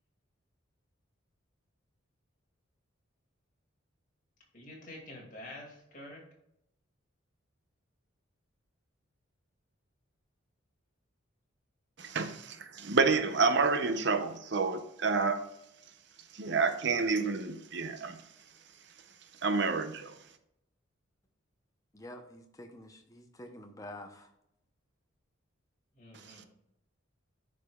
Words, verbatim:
Are you taking a bath, Kirk? But anyway, I'm already in trouble, so uh, yeah, I can't even. Yeah, I'm, I'm married. Yep, he's taking a sh- he's taking a bath. Hmm